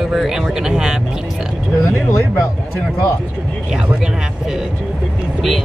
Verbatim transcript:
over and we're gonna have pizza. Yeah, I need to leave about ten o'clock. Yeah, we're gonna have to be